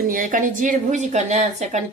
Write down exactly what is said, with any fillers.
कनी जीर भूजि कऽ ने से कनी